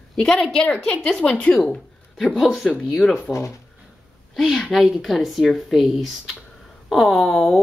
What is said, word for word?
You gotta get her, take this one too. They're both so beautiful. Yeah, now you can kind of see her face. Oh.